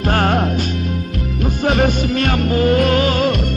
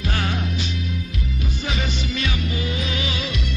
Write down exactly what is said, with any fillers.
Não sabes, mi amor,